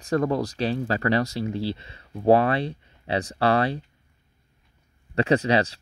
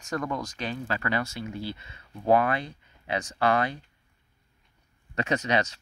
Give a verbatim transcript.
syllables gain by pronouncing the Y as I, because it has